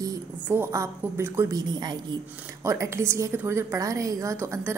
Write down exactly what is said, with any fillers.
वो आपको बिल्कुल भी नहीं आएगी। और एटलीस्ट ये है कि थोड़ी देर पड़ा रहेगा तो अंदर